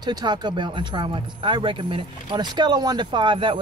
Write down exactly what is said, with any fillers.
to Taco Bell and try one because I recommend it. On a scale of one to five, that was